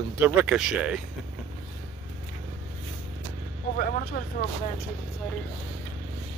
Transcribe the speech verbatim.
The ricochet. Over, I want to try to throw over there and take the fire.